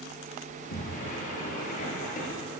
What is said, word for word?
(no speech)